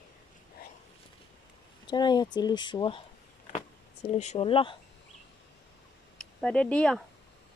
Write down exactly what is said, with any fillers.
cho nên giờ chỉ lười số chỉ lười số lo bà đây đi à